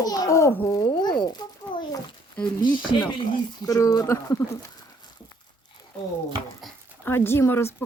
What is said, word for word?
Ого! Елітно. Круто. А Діма розпаковує.